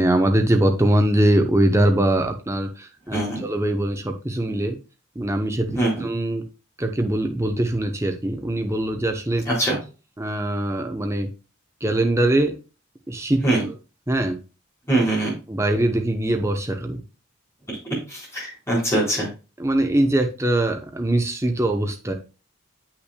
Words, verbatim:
হ্যাঁ, আমাদের যে বর্তমান যে ওয়েদার বা আপনার আ হুম, জলবায়ু বলেন সবকিছু মিলে মানে আমি সেদিন হুম। একজন কাকে বল বলতে শুনেছি আরকি। উনি বলল যে আসলে আচ্ছা। আ মানে ক্যালেন্ডারে হুম, শীতকাল, হ্যাঁ? হুম, হুম, হুম। বাইরে দেখে গিয়ে বর্ষাকাল। আচ্ছা, আচ্ছা। মানে এই যে একটা মিশ্রিত অবস্থা